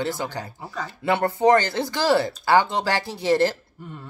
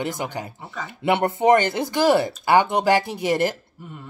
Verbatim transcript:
But it's okay. Okay. Number four is, it's good. I'll go back and get it. Mm-hmm.